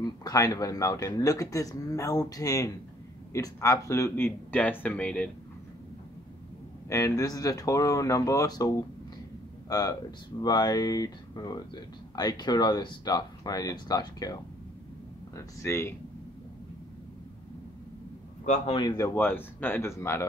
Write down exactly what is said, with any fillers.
kind of a mountain. Look at this mountain. It's absolutely decimated. And this is the total number, so uh, it's right, where was it? I killed all this stuff when I did slash kill. Let's see. I forgot how many there was. No, it doesn't matter.